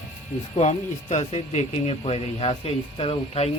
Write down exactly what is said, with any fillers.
इसको हम इस तरह से देखेंगे, पहले यहाँ से इस तरह उठाएंगे।